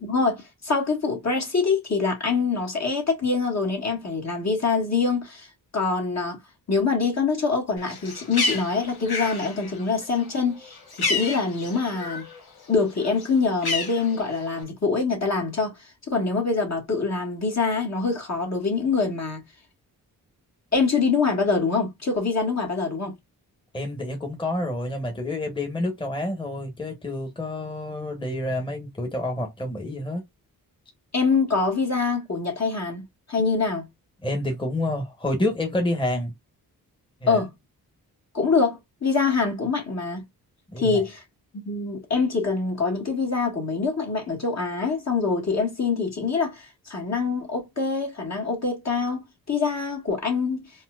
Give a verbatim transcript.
Đúng rồi, sau cái vụ Brexit ấy, thì là Anh nó sẽ tách riêng ra rồi nên em phải làm visa riêng. Còn à, nếu mà đi các nước châu Âu còn lại thì chị, như chị nói ấy, là cái visa mà em cần dùng là Schengen. Thì chị nghĩ là nếu mà được thì em cứ nhờ mấy bên gọi là làm dịch vụ ấy người ta làm cho. Chứ còn nếu mà bây giờ bảo tự làm visa ấy, nó hơi khó đối với những người mà em chưa đi nước ngoài bao giờ đúng không? Chưa có visa nước ngoài bao giờ đúng không? Em thì em cũng có rồi, nhưng mà chủ yếu em đi mấy nước châu Á thôi, chứ chưa có đi ra mấy chuỗi châu Âu hoặc châu Mỹ gì hết. Em có visa của Nhật hay Hàn hay như nào? Em thì cũng ờ, hồi trước em có đi Hàn. Dạ, Ờ, cũng được. Visa Hàn cũng mạnh mà. đi Thì Hàn. ừm, em chỉ cần có những cái visa của mấy nước mạnh mạnh ở châu Á ấy, xong rồi thì em xin thì chị nghĩ là khả năng ok, khả năng ok cao. Visa của Anh